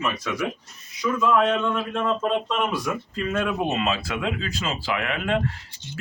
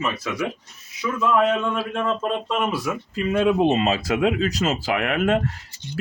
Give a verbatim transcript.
bulunmaktadır. Şurada ayarlanabilen aparatlarımızın pimleri bulunmaktadır. üç nokta ayarlı.